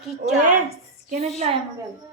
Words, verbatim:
ਓਏ ਕਿਹਨੇ ਚਲਾਇਆ ਮੋਬਾਈਲ?